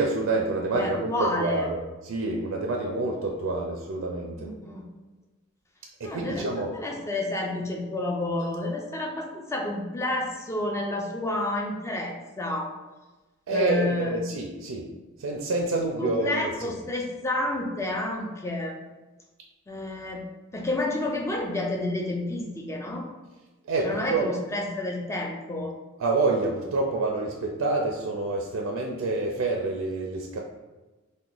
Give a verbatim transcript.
Assolutamente, una tematica molto attuale. Sì, una tematica molto attuale, assolutamente. E quindi deve, diciamo... non deve essere semplice il tuo lavoro, deve essere abbastanza complesso nella sua interezza. Eh, eh, sì, sì, Sen- senza dubbio. Complesso, Sì. stressante anche. Eh, perché immagino che voi abbiate delle tempistiche, no? Eh, Cioè non avete lo purtroppo. stress del tempo. A voglia, purtroppo vanno rispettate e sono estremamente ferree le, le